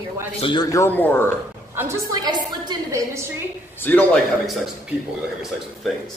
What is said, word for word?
or why they So you're, you're more... I'm just like, I slipped into the industry. So you don't like having sex with people, you like having sex with things.